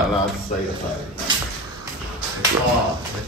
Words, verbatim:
allowed to say the fact. It's hard.